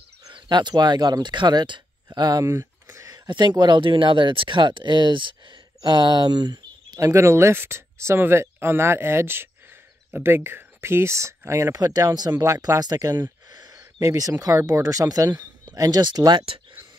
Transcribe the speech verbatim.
That's why I got him to cut it. Um, I think what I'll do now that it's cut is um, I'm going to lift some of it on that edge, a big piece. I'm going to put down some black plastic and maybe some cardboard or something, and just let